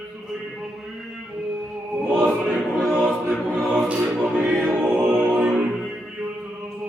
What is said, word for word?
Господи, Господи, Господи, помилуй.